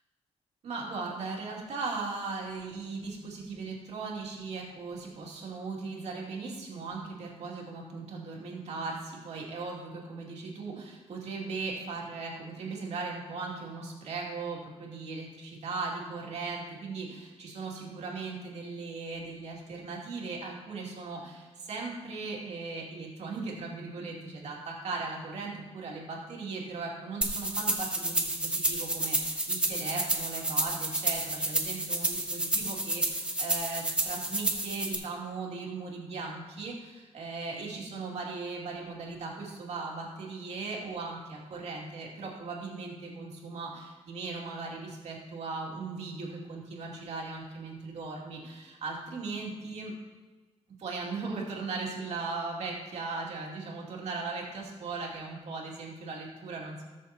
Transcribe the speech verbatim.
Ma guarda, in realtà i dispositivi elettronici, ecco, si possono utilizzare benissimo anche per cose come appunto addormentarsi, poi è ovvio che come dici tu potrebbe far ecco, potrebbe sembrare un po' anche uno spreco proprio di elettricità, di corrente, quindi ci sono sicuramente delle delle alternative, alcune sono sempre, ehm, "elettroniche" tra virgolette, cioè da attaccare alla corrente oppure alle batterie, però ecco non non fanno parte di un dispositivo come il telefono, l'iPad, eccetera. Cioè, ad esempio un dispositivo che, ehm, trasmette, diciamo, dei rumori bianchi, ehm, e ci sono varie varie modalità. Questo va a batterie o anche a corrente, però probabilmente consuma di meno magari rispetto a un video che continua a girare anche mentre dormi. Altrimenti poi and vuoi tornare sulla vecchia cioè diciamo tornare alla vecchia scuola che è un po' ad esempio la lettura, non s